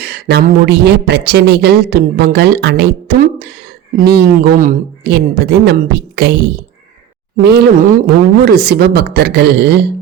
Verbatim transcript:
நம்முடைய பிரச்சனைகள், துன்பங்கள் அனைத்தும் நீங்கும் என்பது நம்பிக்கை. மேலும் ஒவ்வொரு சிவபக்தர்கள்